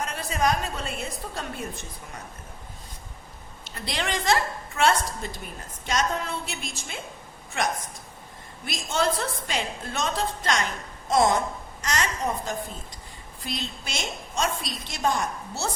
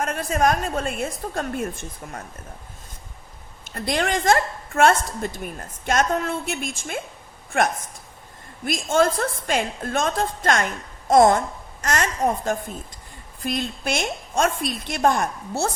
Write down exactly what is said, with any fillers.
और अगर सहवाग ने बोला यस तो गंभीर उस चीज को मान लेगा। There is a trust between us, क्या था हम लोगों के बीच में? Trust. We also spend lot of time on end of the field, field पे और फील्ड के बाहर, बोथ